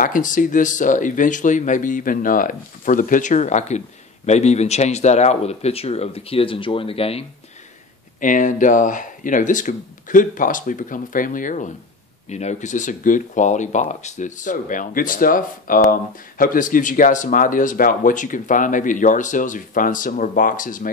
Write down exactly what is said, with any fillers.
I can see this uh, eventually, maybe even uh, for the pitcher, I could maybe even change that out with a picture of the kids enjoying the game. And, uh, you know, this could, could possibly become a family heirloom, you know, because it's a good quality box that's so bound. Good stuff. Um, hope this gives you guys some ideas about what you can find maybe at yard sales if you find similar boxes made